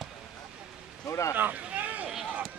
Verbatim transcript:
Hold on. No.